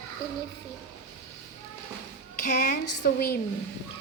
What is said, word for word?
Can swim